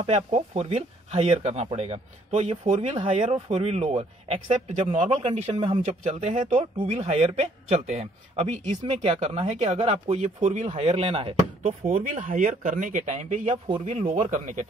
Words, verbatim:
पे आपको four wheel higher करना पड़ेगा। तो ये फोर व्हील हायर और फोर व्हील लोअर, एक्सेप्ट जब नॉर्मल कंडीशन में हम जब चलते हैं तो टू व्हील हायर पे चलते हैं। अभी इसमें क्या करना है कि अगर आपको ये फोर व्हील हायर लेना है तो फोर व्हील हायर करने के टाइम पे या फोर व्हील लोअर करने के